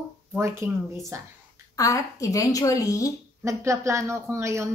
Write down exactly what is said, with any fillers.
working visa. At eventually, nagplaplano ako ngayon